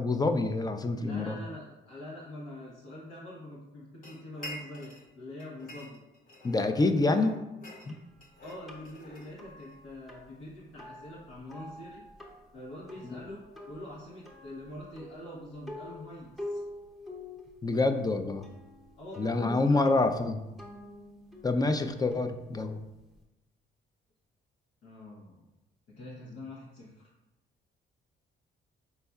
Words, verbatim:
ابو ظبي هي العاصمة لا الامارات. لا لا لا لا، ما انا السؤال ده برضو انا كنت بفتكره كده برضو زيك، اللي هي ابو ظبي. ده اكيد يعني. اه لأن لقيتها كانت في فيديو بتاع اسئله بتاع مروان سيري، فالواد بيساله بيقول له عاصمه الامارات ايه، قال له ابو ظبي، قال له هاينس. بجد والله. اه لا والله انا اول بيهزر. مرة اعرف أنا. طب ماشي اختار جو. اه، ده كده كسبان واحد صفر.